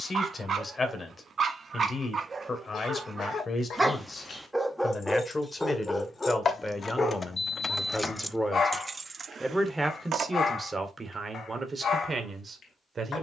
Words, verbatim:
deceived him was evident. Indeed, her eyes were not raised once, from the natural timidity felt by a young woman in the presence of royalty. Edward half concealed himself behind one of his companions, that he